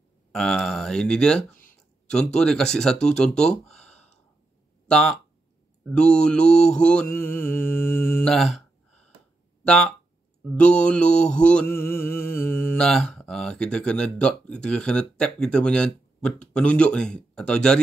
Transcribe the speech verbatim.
Uh, ini dia. Contoh dia kasih satu contoh. Ta'duluhunna. Ta'duluhunna. Uh, kita kena dot, kita kena tap kita punya penunjuk ni atau jari